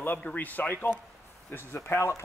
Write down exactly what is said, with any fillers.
I love to recycle. This is a pallet